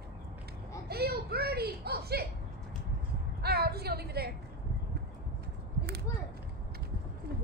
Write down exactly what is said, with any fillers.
Hey, yo, birdie! Oh, shit! Alright, I'm just gonna leave it there.